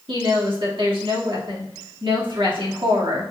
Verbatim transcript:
He knows that there's no weapon, no threat in horror